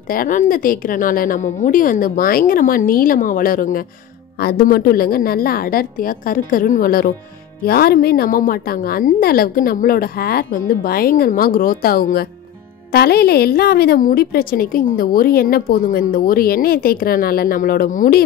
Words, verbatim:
திறந்து தேய்க்கிறனால நம்ம முடி வந்து பயங்கரமாக நீளமாக வளருங்க. அது மட்டும் இல்லைங்க, நல்லா அடர்த்தியாக கருக்கருன்னு வளரும். யாருமே நம்ப மாட்டாங்க, அந்த அளவுக்கு நம்மளோட ஹேர் வந்து பயங்கரமாக க்ரோத் ஆகுங்க. தலையில் எல்லா வித முடி பிரச்சனைக்கும் இந்த ஒரு எண்ணெய் போதுங்க. இந்த ஒரு எண்ணெயை தேய்க்கிறனால நம்மளோட முடி